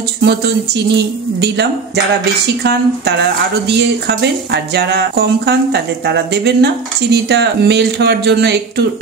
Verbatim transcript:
মতন চিনি দিলাম। যারা বেশি খান তারা আরো দিয়ে খাবেন, আর যারা কম খান তাহলে তারা দেবেন না। চিনিটা মেল্ট হওয়ার জন্য একটু